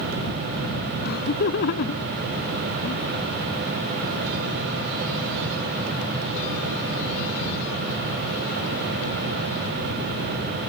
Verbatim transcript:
(no speech)